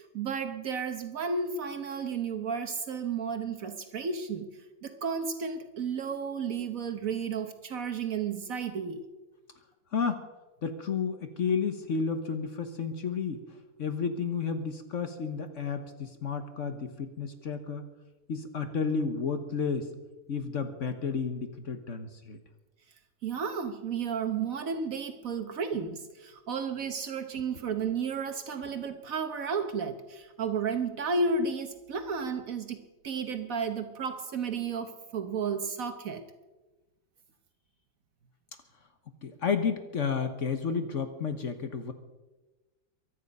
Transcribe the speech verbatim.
But there's one final universal modern frustration, the constant low level rate of charging anxiety. Ah, the true Achilles heel of twenty-first century. Everything we have discussed in the apps, the smart car, the fitness tracker is utterly worthless if the battery indicator turns red. Yeah, we are modern day pilgrims, always searching for the nearest available power outlet. Our entire day's plan is dictated by the proximity of a wall socket. Okay, I did uh, casually drop my jacket over